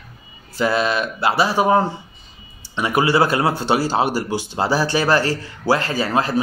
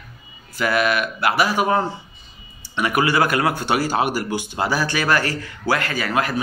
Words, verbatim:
فبعدها طبعا انا كل ده بكلمك في طريقه عرض البوست، بعدها هتلاقي بقى ايه واحد يعني واحد